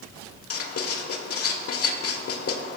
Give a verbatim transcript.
(no speech)